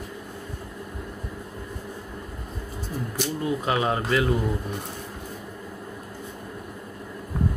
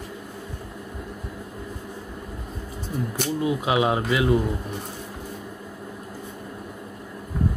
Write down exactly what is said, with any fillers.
Blue colour balloon.